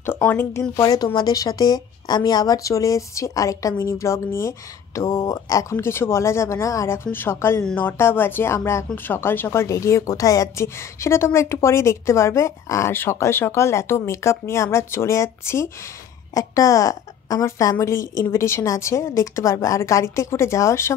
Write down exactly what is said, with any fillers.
তো অনেক দিন পরে তোমাদের সাথে আমি আবার চলে এসেছি আরেকটা মিনি ব্লগ নিয়ে। তো এখন কিছু বলা যাবে না, আর এখন সকাল নটা বাজে। আমরা এখন সকাল সকাল রেডি হয়ে কোথায় যাচ্ছি সেটা তোমরা একটু পরেই দেখতে পারবে। আর সকাল সকাল এত মেকআপ নিয়ে আমরা চলে যাচ্ছি, একটা আমার ফ্যামিলি ইনভিটেশন আছে, দেখতে পারবে। আর গাড়িতে করে যাওয়ার সময়